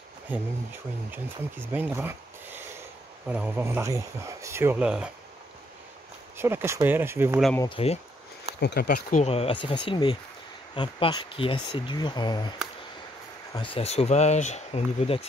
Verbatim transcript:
Il y a même je vois une jeune femme qui se baigne là-bas. Voilà, on va on arrive sur la, sur la Cachoeira, là je vais vous la montrer. Donc un parcours assez facile, mais un parc qui est assez dur, en, assez sauvage au niveau d'accès.